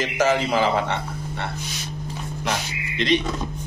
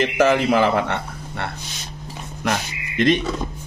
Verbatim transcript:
beta lima puluh delapan A. Nah, nah jadi